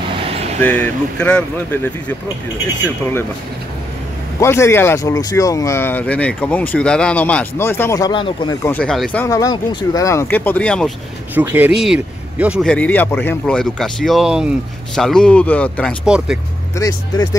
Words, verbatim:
de lucrar, ¿no?, en beneficio propio. Ese es el problema. ¿Cuál sería la solución, uh, René, como un ciudadano más? No estamos hablando con el concejal, estamos hablando con un ciudadano. ¿Qué podríamos sugerir? Yo sugeriría, por ejemplo, educación, salud, uh, transporte, tres, tres temas.